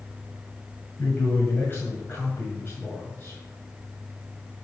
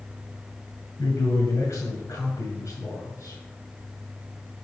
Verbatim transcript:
You're doing an excellent copy, Miss Lawrence.